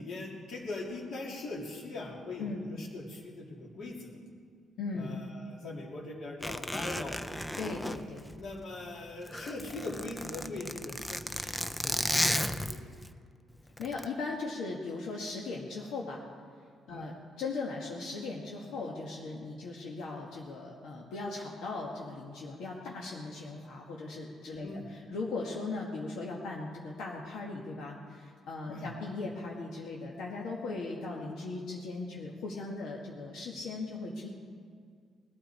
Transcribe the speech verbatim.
里边这个应该社区啊会有一个社区的这个规则，嗯，呃，在美国这边叫 bylaw， 对，那么社区的规则对这个社区没有，一般就是比如说十点之后吧，呃，真正来说十点之后就是你就是要这个呃不要吵到这个邻居，不要大声的喧哗或者是之类的。如果说呢，比如说要办这个大的 party， 对吧？呃，像毕业 party 之类的，大家都会到邻居之间去互相的这个事先就会提